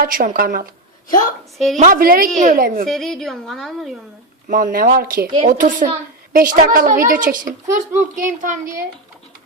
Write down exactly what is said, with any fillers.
açıyorum kanal. Ya seri, ma bilerek mi ölemiyorum? Seri diyorum, kanal mı diyorum ben? Man ne var ki? Game Otursun beş dakikalık video çeksin. First Blood Game Time diye